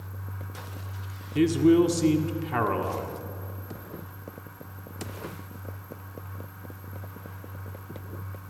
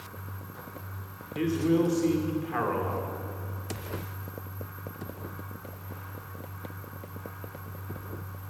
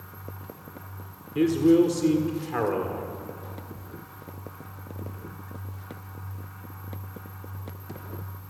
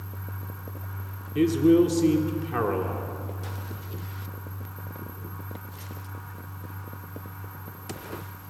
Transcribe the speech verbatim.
His will seemed parallel.